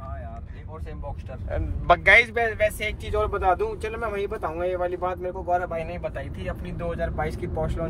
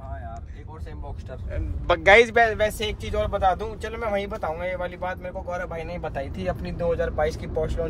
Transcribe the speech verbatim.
एक और same Boxster. Guys वैसे एक चीज और बता दूं, चलो मैं वही बताऊंगा, ये वाली बात मेरे को गौरव भाई ने बताई थी अपनी दो हज़ार बाईस की पोस्ट लॉन्च